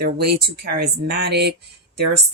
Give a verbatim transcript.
They're way too charismatic. They're